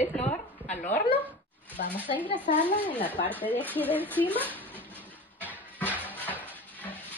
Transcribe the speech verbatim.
Flor al horno. Vamos a ingresarla en la parte de aquí de encima.